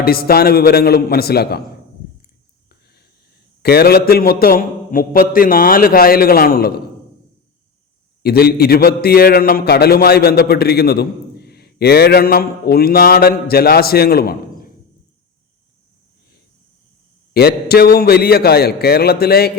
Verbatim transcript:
അടിസ്ഥാന വിവരങ്ങളും മനസ്സിലാക്കാം. കേരളത്തിൽ മൊത്തം മുപ്പത്തിനാല് കായലുകളാണുള്ളത്. ഇതിൽ ഇരുപത്തിയേഴെണ്ണം കടലുമായി ബന്ധപ്പെട്ടിരിക്കുന്നതും ഏഴെണ്ണം ഉൾനാടൻ ജലാശയങ്ങളുമാണ്. ഏറ്റവും വലിയ കായൽ, കേരളത്തിലെ